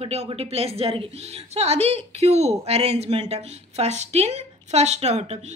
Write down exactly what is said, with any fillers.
ఒకటి ఒకటి ప్లేస్ జరిగి సో అది queue arrangement first in first out